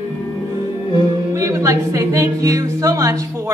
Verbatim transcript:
We would like to say thank you so much for